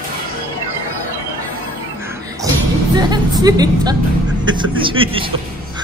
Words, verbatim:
全注意だ。全注意でしょ。